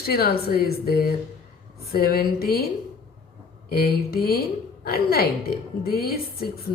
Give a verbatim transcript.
sixteen also is there. seventeen, eighteen and nineteen. These six